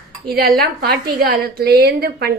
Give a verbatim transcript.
இதெல்லாம் பாட்டி காலத்திலேருந்து பண்